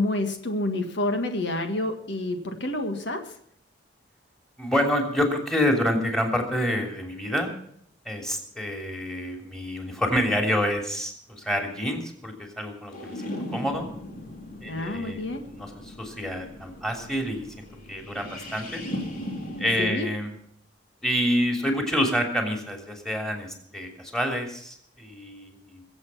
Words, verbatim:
¿Cómo es tu uniforme diario y por qué lo usas? Bueno, yo creo que durante gran parte de de mi vida, este, mi uniforme diario es usar jeans, porque es algo con lo que me siento cómodo, Ah, muy eh, bien. no se ensucia tan fácil y siento que duran bastante. Sí, Em, y soy mucho de usar camisas, ya sean, este, casuales y